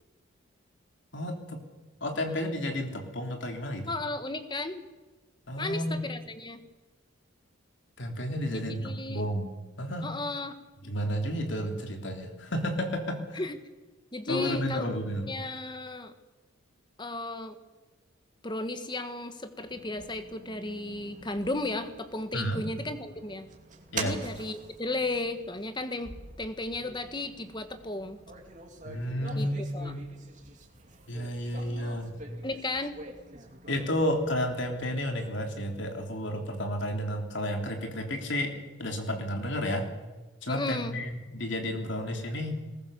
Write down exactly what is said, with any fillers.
Oh, tep- oh tempenya dijadiin tepung atau gimana gitu? Oh, oh, unik kan? Manis tapi Oh, rasanya. tempenya dijadiin Jadi, tepung. Ah, oh, oh. gimana juga itu ceritanya? Jadi Oh, baru dengar kalau baru dengar. punya eh, brownies yang seperti biasa itu dari gandum ya, tepung terigunya itu kan gandum ya. Ini Iya. dari kedelai, soalnya kan tem tempenya itu tadi dibuat tepung. Hmm, Gitu, Pak. iya iya iya. Ini kan? Itu keran tempe ini unik banget sih. Kayak aku baru pertama kali dengar. Kalau yang keripik-keripik sih udah sempat dengar-dengar ya. Cuman tempe Mm-mm. dijadiin brownies ini